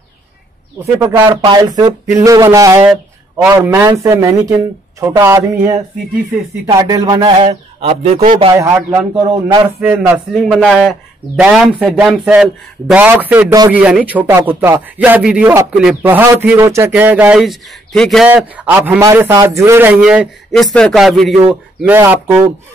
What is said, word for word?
उसी प्रकार पायल से पिल्लो बना है और मैन से मैनिकिन छोटा आदमी है। सिटी से सिटाडेल बना है, आप देखो बाय हार्ट लर्न करो। नर्स से नर्सलिंग बना है, डैम से डैम सेल, डॉग से डॉगी यानी छोटा कुत्ता। यह वीडियो आपके लिए बहुत ही रोचक है गाइज, ठीक है। आप हमारे साथ जुड़े रहिए, इस तरह का वीडियो मैं आपको